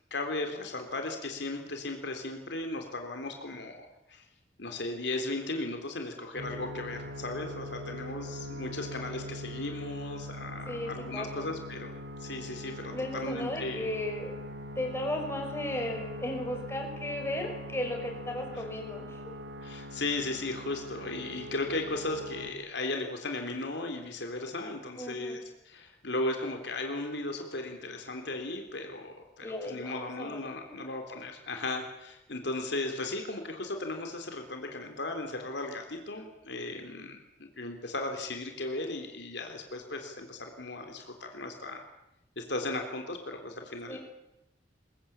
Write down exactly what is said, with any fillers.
Cabe resaltar es que siempre, siempre, siempre nos tardamos como, no sé, diez, veinte minutos en escoger algo que ver, ¿sabes? O sea, tenemos muchos canales que seguimos, ah, Sí, sí algunas pasa. cosas, pero sí, sí, sí, pero ¿No te pasó de totalmente. que te tardas más en en buscar qué ver que lo que te tardas comiendo? Sí, sí, sí, justo. Y y creo que hay cosas que a ella le gustan y a mí no, y viceversa. Ujú. Entonces, luego es como que hay un video superinteresante ahí, pero Y pero, ya pues, ni digo: modo, "Vamos a ¿no? No verlo". no lo voy a poner. Ajá. Entonces, pues sí, como que justo tenemos ese reto de calentar, encerrar al gatito, em, empezar a decidir qué ver y y ya después, pues, empezar como a disfrutar, ¿no? Esta esta cena juntos, pero, pues, al Sí. final